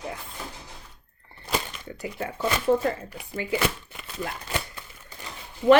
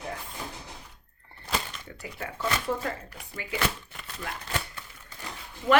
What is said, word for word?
Yes. Gonna take that cotton filter and just make it flat. One